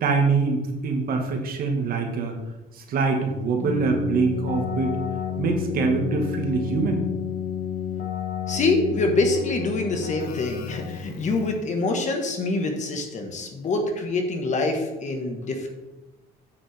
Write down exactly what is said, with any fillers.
Tiny im- imperfection like a slight wobble or blink of it makes character feel human. See, we're basically doing the same thing. You with emotions, me with systems, both creating life in diff-